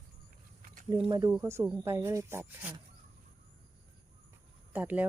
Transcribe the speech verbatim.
ลืมมาดูเขาสูงไปก็เลยตัดค่ะตัดแล้ว